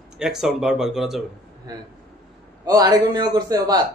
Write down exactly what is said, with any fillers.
এক সাউন্ড বারবার করা যাবে না। হ্যাঁ ও আরেকবার মেও করছে ও বাদ